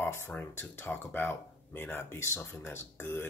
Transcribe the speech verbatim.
offering to talk about may not be something that's good